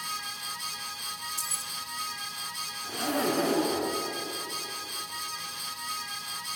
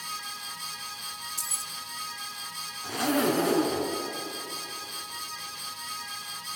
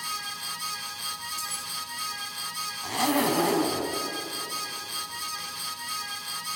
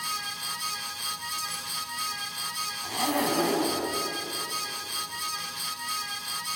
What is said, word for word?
(no speech)